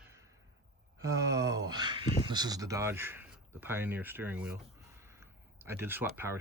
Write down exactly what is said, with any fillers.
Oh, this is the Dodge, the Pioneer steering wheel. I did swap power